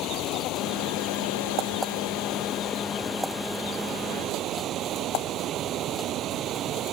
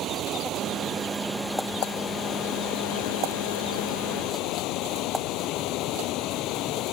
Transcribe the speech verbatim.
(no speech)